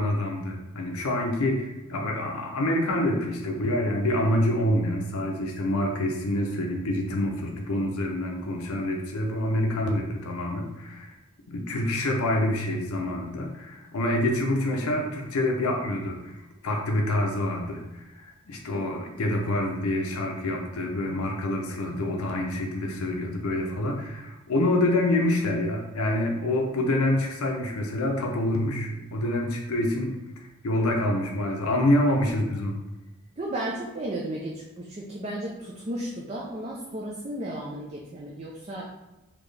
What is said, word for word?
adamdı. Hani şu anki ya bak, Amerikan rapi işte bu ya, yani bir amacı olmayan, sadece işte marka ismini söyleyip bir ritim oturtup onun üzerinden konuşan rapçiler, bu Amerikan rapi tamamen. Turkish rap ayrı bir şeydi zamanında. Ama Ege Çubukçu mesela Türkçe rap yapmıyordu. Farklı bir tarzı vardı. İşte o Get Up Early diye şarkı yaptı, böyle markaları sıraladı, o da aynı şekilde söylüyordu böyle falan. Onu o dönem yemişler ya. Yani o bu dönem çıksaymış mesela tap olurmuş. O dönem çıktığı için yolda kalmış maalesef. Anlayamamışız biz onu. Yo, ben çok beğeniyordum Ege Çubukçu ki bence tutmuştu da, ondan sonrasının devamını getiremedi. Yoksa